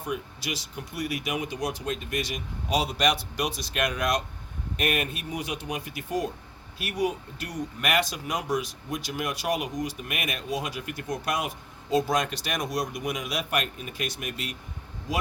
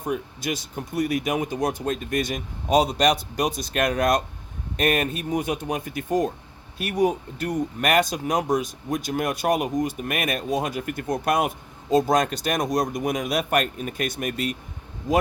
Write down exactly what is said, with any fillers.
just completely done with the welterweight division. All the belts, belts are scattered out, and he moves up to one fifty-four. He will do massive numbers with Jermell Charlo, who is the man at one fifty-four pounds, or Brian Castano, whoever the winner of that fight in the case may be.